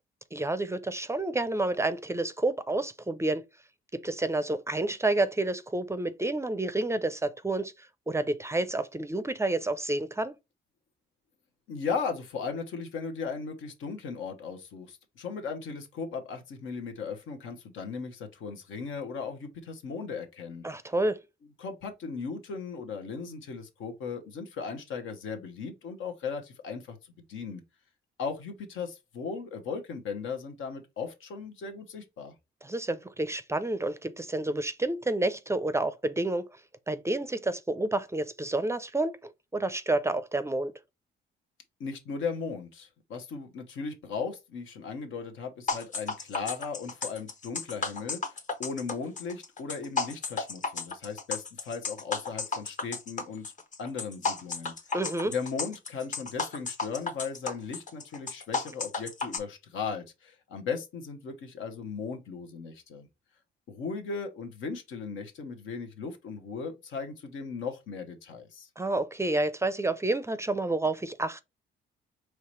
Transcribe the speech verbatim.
Ja, also ich würde das schon gerne mal mit einem Teleskop ausprobieren. Gibt es denn da so Einsteigerteleskope, mit denen man die Ringe des Saturns oder Details auf dem Jupiter jetzt auch sehen kann? Ja, also vor allem natürlich, wenn du dir einen möglichst dunklen Ort aussuchst. Schon mit einem Teleskop ab achtzig Millimeter Öffnung kannst du dann nämlich Saturns Ringe oder auch Jupiters Monde erkennen. Ach toll. Kompakte Newton- oder Linsenteleskope sind für Einsteiger sehr beliebt und auch relativ einfach zu bedienen. Auch Jupiters Wol äh, Wolkenbänder sind damit oft schon sehr gut sichtbar. Das ist ja wirklich spannend. Und gibt es denn so bestimmte Nächte oder auch Bedingungen, bei denen sich das Beobachten jetzt besonders lohnt? Oder stört da auch der Mond? Nicht nur der Mond. Was du natürlich brauchst, wie ich schon angedeutet habe, ist halt ein klarer und vor allem dunkler Himmel ohne Mondlicht oder eben Lichtverschmutzung. Das heißt bestenfalls auch außerhalb von Städten und anderen Siedlungen. Mhm. Der Mond kann schon deswegen stören, weil sein Licht natürlich schwächere Objekte überstrahlt. Am besten sind wirklich also mondlose Nächte. Ruhige und windstille Nächte mit wenig Luftunruhe zeigen zudem noch mehr Details. Ah, okay. Ja, jetzt weiß ich auf jeden Fall schon mal, worauf ich achten